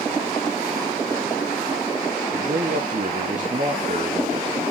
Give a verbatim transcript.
Way up here, there's not very